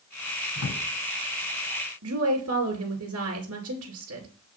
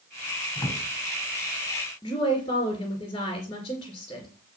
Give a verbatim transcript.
Joy followed him with his eyes, much interested.